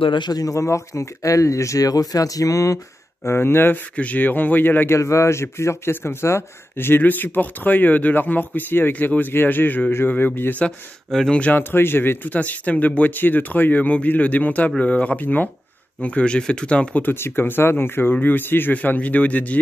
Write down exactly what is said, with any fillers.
de l'achat d'une remorque. Donc elle, j'ai refait un timon euh, neuf que j'ai renvoyé à la Galva. J'ai plusieurs pièces comme ça. J'ai le support treuil de la remorque aussi avec les rehausses grillagées. Je, je avais oublié ça. Euh, donc j'ai un treuil. J'avais tout un système de boîtier de treuil mobile démontable euh, rapidement. Donc euh, j'ai fait tout un prototype comme ça. Donc euh, lui aussi, je vais faire une vidéo dédiée.